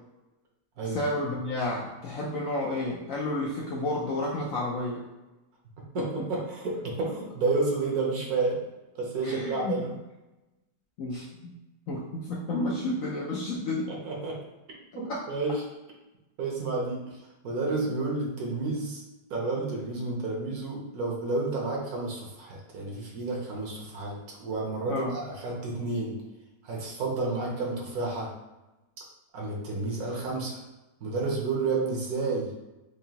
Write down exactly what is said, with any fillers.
ايوه. بسبب البياع. تحب نوع ايه؟ قال له اللي فيه كيبورد وركنة عربية. ده يقصد ايه؟ ده مش فاهم، بس هي شكلها حلو. مشي الدنيا مشي الدنيا. ماشي. اسمع دي. مدرس بيقول للتلميذ، تمام، تلميذ من تلاميذه، لو لو انت معاك خمس تفاحات، يعني في في ايدك خمس تفاحات والمرة دي اه. بقى اخدت اتنين، هتتفضل معاك كام تفاحة؟ قام التلميذ قال خمسة. المدرس بيقول له يا ابني ازاي؟